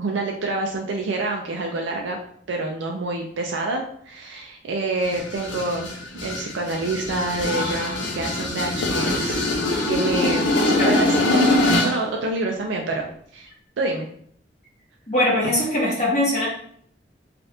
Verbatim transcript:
Una lectura bastante ligera, aunque es algo larga, pero no muy pesada. Eh, tengo El psicoanalista de Jason Tanchis, que bueno, otros libros también, pero tú dime. Bueno, pues esos que me estás mencionando